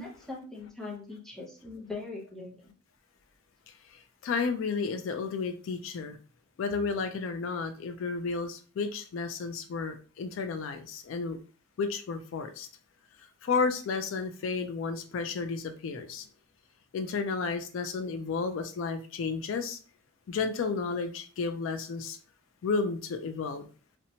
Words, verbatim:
That's something time teaches very clearly. Time really is the ultimate teacher. Whether we like it or not, it reveals which lessons were internalized and which were forced. Forced lessons fade once pressure disappears. Internalized lessons evolve as life changes. Gentle knowledge gives lessons room to evolve.